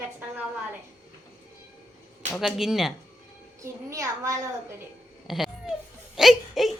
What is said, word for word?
ఖచ్చితంగా అమ్మాలి. ఒక గిన్నె గిన్నె అమ్మాలి ఒకటి.